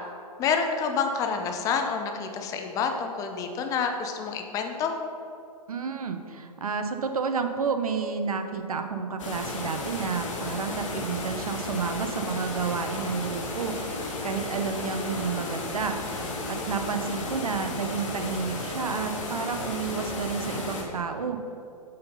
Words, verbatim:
Meron ka bang karanasan o nakita sa iba tungkol dito na gusto mong ikwento? Hmm, ah, sa totoo lang po may nakita akong kaklase dati na parang napilitan siyang sumama sa mga gawain ng grupo kahit alam niyang hindi maganda. At napansin ko na naging tahimik siya at parang umiwas na rin sa ibang tao.